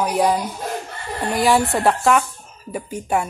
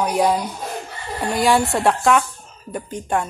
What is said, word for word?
O yan. Ano yan? Sa dakak, dapitan.